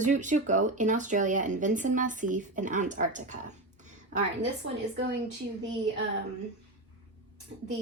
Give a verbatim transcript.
Zuko in Australia, and Vinson Massif in Antarctica. All right, and this one is going to the um, the